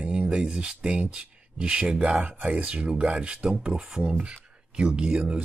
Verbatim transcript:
ainda existente de chegar a esses lugares tão profundos que o guia nos